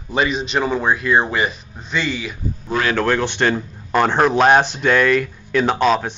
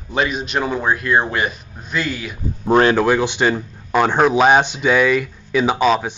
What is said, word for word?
Ladies and gentlemen, we're here with the Miranda Wiggleston on her last day in the office.